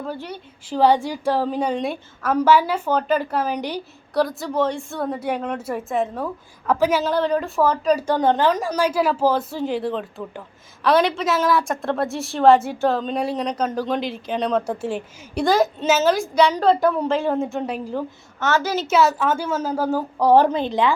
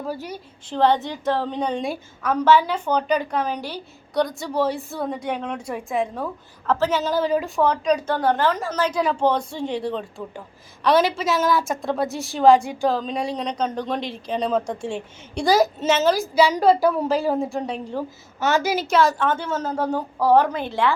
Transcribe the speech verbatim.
ഛത്രപതി ശിവാജി ടെർമിനലിന് അംബാനെ ഫോട്ടോ എടുക്കാൻ വേണ്ടി കുറച്ച് ബോയ്സ് വന്നിട്ട് ഞങ്ങളോട് ചോദിച്ചായിരുന്നു. അപ്പം ഞങ്ങൾ അവരോട് ഫോട്ടോ എടുത്തോന്ന് പറഞ്ഞു. അവർ നന്നായിട്ട് തന്നെ പോസ്റ്റും ചെയ്ത് കൊടുത്തു കേട്ടോ. അങ്ങനെ ഇപ്പോൾ ഞങ്ങൾ ആ ഛത്രപതി ശിവാജി ടെർമിനൽ ഇങ്ങനെ കണ്ടുകൊണ്ടിരിക്കുകയാണ്. മൊത്തത്തിൽ ഇത് ഞങ്ങൾ രണ്ടു വട്ടം മുംബൈയിൽ വന്നിട്ടുണ്ടെങ്കിലും ആദ്യം എനിക്ക് ആദ്യം വന്നതൊന്നും ഓർമ്മയില്ല.